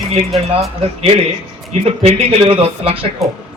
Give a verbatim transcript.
ತಿಂಗಳಿಂದ ಅದನ್ನ ಕೇಳಿ ಇನ್ನು ಪೆಂಡಿಂಗ್ ಅಲ್ಲಿ ಇರೋದು ಹತ್ತು ಲಕ್ಷಕ್ಕೂ